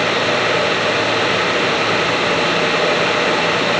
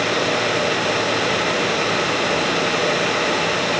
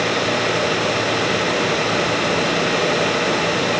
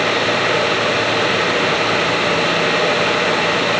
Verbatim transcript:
(no speech)